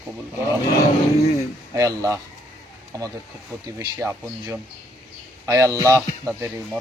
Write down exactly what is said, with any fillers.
কবুল করো আমিন। আয় আল্লাহ, আমাদের খুব প্রতিবেশী আপনজন, আয় আল্লাহ তাদের এই